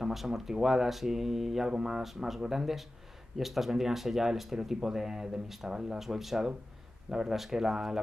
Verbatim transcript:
más amortiguadas y, y algo más, más grandes, y estas vendrían a ser ya el estereotipo de, de mixta, ¿vale? Las Wave Shadow, la verdad es que la, la